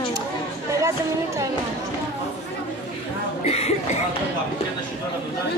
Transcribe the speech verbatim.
Pegada militar.